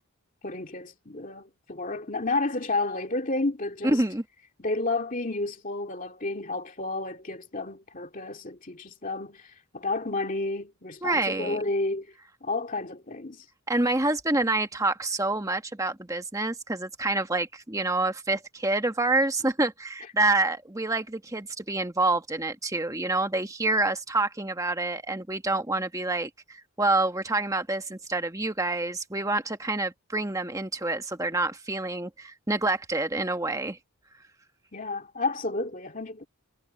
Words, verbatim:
putting kids uh, to work, not, not as a child labor thing, but just mm-hmm. they love being useful. They love being helpful. It gives them purpose. It teaches them about money, responsibility, right. all kinds of things. And my husband and I talk so much about the business because it's kind of like, you know, a fifth kid of ours that we like the kids to be involved in it too. You know, they hear us talking about it and we don't want to be like, well, we're talking about this instead of you guys. We want to kind of bring them into it so they're not feeling neglected in a way. Yeah, absolutely. one hundred percent.